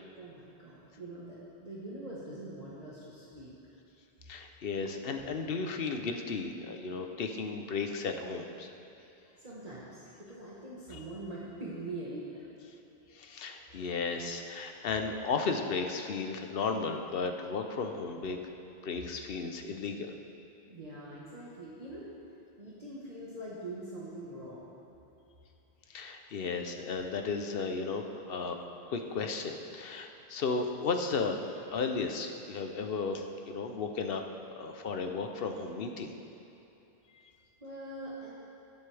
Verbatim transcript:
Oh my God. You know that the universe doesn't want us to sleep. Yes, and and do you feel guilty, uh, you know, taking breaks at homes? Sometimes, because I think someone might ping me anytime. Yes, and office breaks feel normal, but work from home break, breaks feels illegal. Yeah, exactly. Even eating feels like doing something wrong. Yes, and that is, uh, you know, a quick question. So, what's the earliest you have ever, you know, woken up uh, for a work from home meeting? Well, I